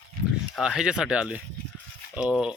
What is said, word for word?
ह्याच्यासाठी आले